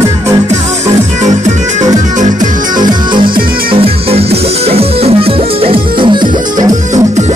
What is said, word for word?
(no speech)